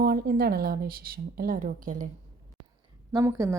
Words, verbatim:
എന്താണ് എല്ലാവരുടെ വിശേഷം? എല്ലാവരും ഓക്കെ അല്ലേ? നമുക്കിന്ന്